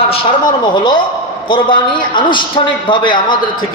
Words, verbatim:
সারমর্ম হলো কোরবানি আনুষ্ঠানিকভাবে আমাদের থেকে